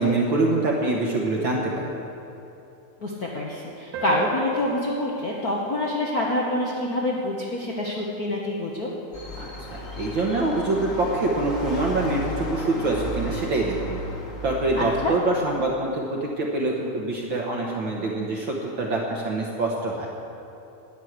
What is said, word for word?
দিন করে কিন্তু আপনি এই বিষয়গুলো জানতে পারেন। বুঝতে পারছি। কারো বিরুদ্ধে অভিযোগ উঠলে তখন আসলে সাধারণ মানুষ কিভাবে বুঝবে সেটা সত্যি নাকি গুজব? আচ্ছা, এই জন্য অভিযোগের পক্ষে কোনো প্রমাণ বা নির্ভরযোগ্য সূত্র আছে কিনা সেটাই দেখুন। সরকারি আচ্ছা। দপ্তর বা সংবাদ মাধ্যম প্রতিক্রিয়া পেলেও কিন্তু বিষয়টা অনেক সময় দেখবেন যে সত্যতাটা আপনার সামনে স্পষ্ট হয়।